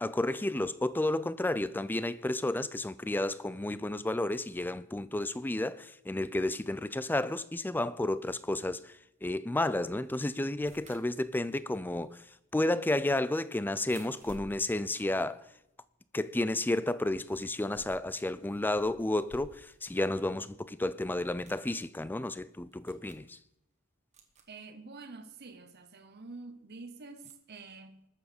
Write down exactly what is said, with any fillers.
a corregirlos. O todo lo contrario, también hay personas que son criadas con muy buenos valores y llega un punto de su vida en el que deciden rechazarlos y se van por otras cosas eh, malas, ¿no? Entonces yo diría que tal vez depende como, pueda que haya algo de que nacemos con una esencia que tiene cierta predisposición hacia, hacia algún lado u otro, si ya nos vamos un poquito al tema de la metafísica, ¿no? No sé, ¿tú, tú qué opinas? Eh, bueno, sí, o sea, según dices, eh,